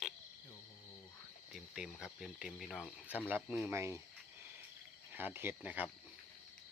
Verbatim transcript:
เต็มเต็มครับเต็มเต็มพี่น้องสำหรับมือใหม่หาเห็ดนะครับ